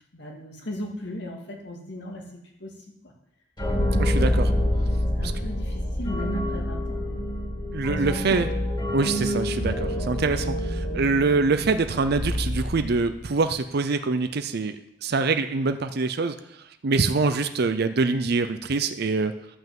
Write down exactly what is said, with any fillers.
Bah, ne se résout plus et en fait, on se dit: «Non, là, c'est plus possible, quoi». Je suis d'accord. C'est un Parce que peu difficile même après vingt ans, Le le franchement. fait oui, c'est ça, je suis d'accord, c'est intéressant. Le le fait d'être un adulte, du coup et de pouvoir se poser et communiquer, c'est ça règle une bonne partie des choses, mais souvent juste, heu, il y a deux lignes directrices et heu